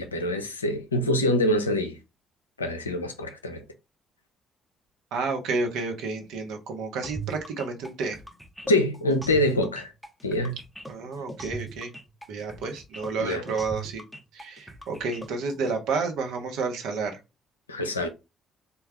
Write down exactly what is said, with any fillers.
pero es eh, infusión de manzanilla, para decirlo más correctamente. Ah, ok, ok, ok, entiendo. Como casi prácticamente un té. Sí, un té de coca. ¿Ya? Ah, ok, ok. Ya pues, no lo había Ya, probado así. Ok, entonces de La Paz bajamos al Salar. al sal.